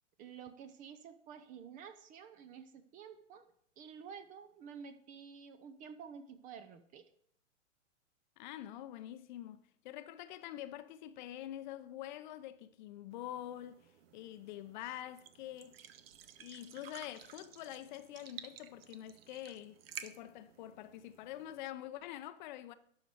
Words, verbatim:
Lo que sí hice fue gimnasio en ese tiempo y luego me metí un tiempo en un equipo de rugby. Ah, no, buenísimo. Yo recuerdo que también participé en esos juegos de kicking ball, eh, de básquet, e incluso de fútbol. Ahí se hacía el intento porque no es que, que por, por participar de uno sea muy buena, ¿no? Pero igual.